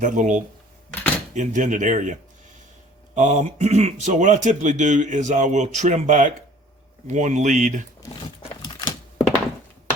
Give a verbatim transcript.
that little indented area. Um, so what I typically do is I will trim back one lead